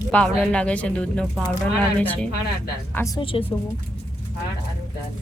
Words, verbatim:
Powder લાગે છે, દૂધનો પાવડર લાગે છે. આ શું છે શું?